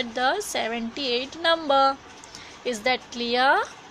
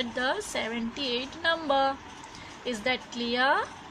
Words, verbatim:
the seventy-eight number. Is that clear?